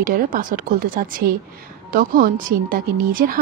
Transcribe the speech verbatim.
কম্পিউটারে পাসওয়ার্ড খুলতে চাচ্ছে। তখন চিন তাকে নিজের